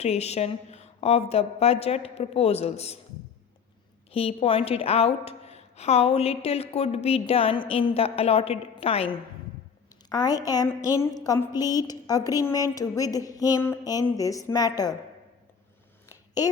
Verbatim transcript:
illustration of the budget proposals. He pointed out how little could be done in the allotted time. I am in complete agreement with him in this matter.